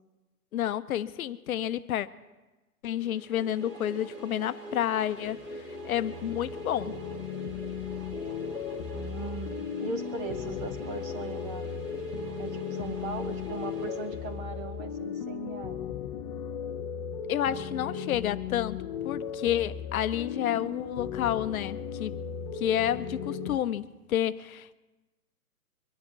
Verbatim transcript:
Não, tem sim. Tem ali perto. Tem gente vendendo coisa de comer na praia. É muito bom. E os preços das porções lá? É tipo São Paulo, tipo uma porção de camarão vai ser de cem reais. Eu acho que não chega tanto, porque ali já é um local, né, que, que é de costume ter